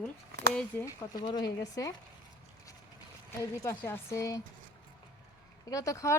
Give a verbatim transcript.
এই যে কত বড় হয়ে গেছে, এই যে পাশে আছে, এগুলো তো খাওয়ার